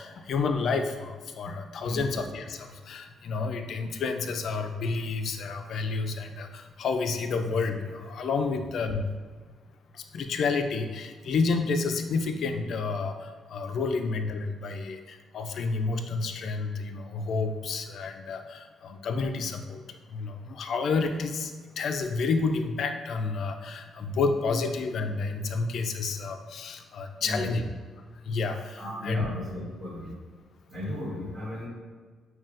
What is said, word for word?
human life for thousands of years of you know it influences our beliefs, uh, values, and uh, how we see the world. You know, along with uh, spirituality, religion plays a significant uh, uh, role in mental health by offering emotional strength, you know, hopes, and uh, uh, community support. You know, however, it is it has a very good impact on uh, uh, both positive and uh, in some cases uh, uh, challenging. Yeah, I and know the same for me. I do. I mean,